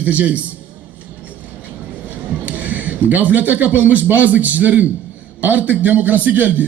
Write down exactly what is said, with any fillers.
edeceğiz. Gaflete kapılmış bazı kişilerin artık demokrasi geldi,